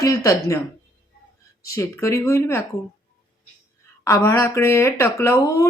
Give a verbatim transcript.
तज्ञ. शेतकरी होईल व्याकुळ. आभाळाकडे टक लावून